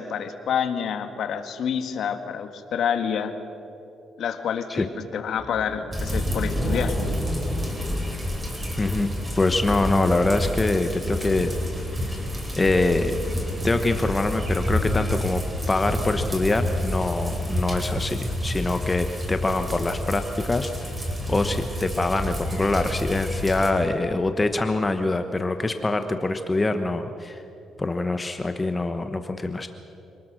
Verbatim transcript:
para España, para Suiza, para Australia, las cuales sí. pues, te van a pagar pues, por estudiar. Pues no, no, la verdad es que, que tengo que eh, tengo que informarme, pero creo que tanto como pagar por estudiar no, no es así, sino que te pagan por las prácticas o si te pagan, por ejemplo, la residencia eh, o te echan una ayuda, pero lo que es pagarte por estudiar no, por lo menos aquí no, no funciona así.